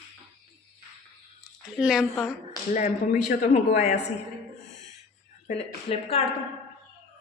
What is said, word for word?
Lamp lamp Meesho ਤੋਂ ਮੰਗਵਾਇਆ ਸੀ, Flipkart ਤੋਂ।